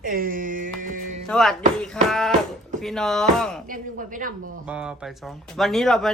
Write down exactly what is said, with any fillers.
เอสวัสดีค่ะพี่น้องเรียนหนึ่งวันไปดำบ่บ่ไปสองวันนี้เราไป